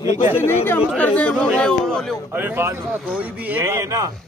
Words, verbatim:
नहीं कि हम कर दें वो कोई भी यही है ना।